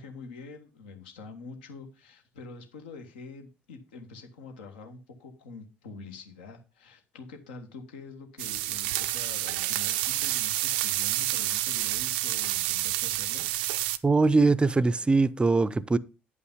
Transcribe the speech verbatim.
muy bien, me gustaba mucho, pero después lo dejé y empecé como a trabajar un poco con publicidad. ¿Tú qué tal? ¿Tú qué es lo que, en o sea, al final sí terminaste estudiando para un periódico o intentaste hacerlo? Oye, te felicito que pudiste